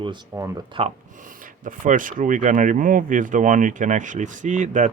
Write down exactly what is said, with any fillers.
screws on the top. The first screw we're gonna remove is the one you can actually see that